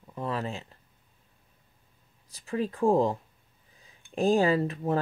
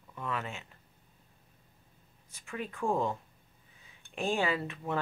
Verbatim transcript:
on it. It's pretty cool. And when